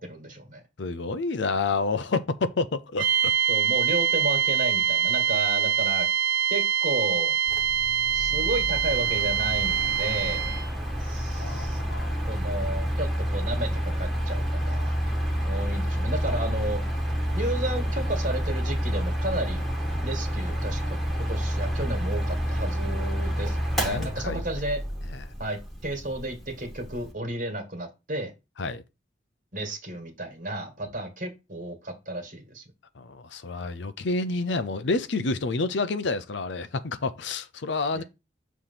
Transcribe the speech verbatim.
てるんでしょうね。すごいなぁ。そう、もう両手も開けないみたいな。なんか、だから結構、すごい高いわけじゃないんで、この、ちょっとこう舐めてかかっちゃう方が多いんでしょうね。だから、あの、入山許可されてる時期でもかなりレスキュー、確か今年や去年も多かったはずですね。なんかそんな感じで、はい、軽装で行って結局降りれなくなって、はい、レスキューみたいなパターン結構多かったらしいですよ。ああ、それは余計にね、もうレスキュー行く人も命がけみたいですから、あれ。なんか、それはね、